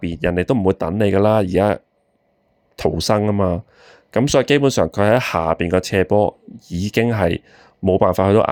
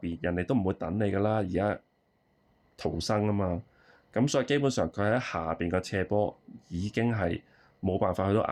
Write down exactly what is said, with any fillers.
邊，人哋都唔會等你噶啦，而家逃生啊嘛。咁所以基本上佢喺下邊個斜坡已經係冇辦法去到